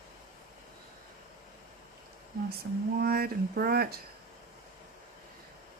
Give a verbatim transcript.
Nice and wide and bright.